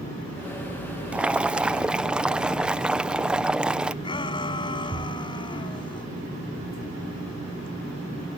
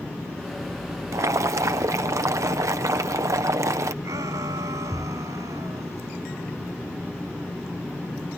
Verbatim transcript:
(no speech)